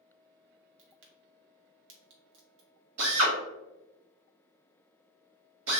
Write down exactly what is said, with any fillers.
(no speech)